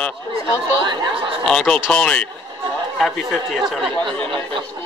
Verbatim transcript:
Uncle? Uncle Tony. Happy fiftieth, Tony.